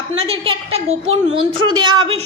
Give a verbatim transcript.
আপনাদেরকে একটা গোপন মন্ত্র দেওয়া হবে।